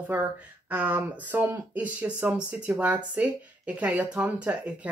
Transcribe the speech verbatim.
over um, some issues, some situatie. Ik kan je tante, ik kan